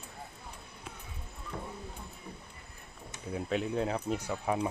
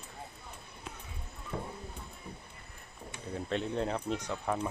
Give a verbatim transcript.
เดินไปเรื่อยๆนะครับมีสะพานมา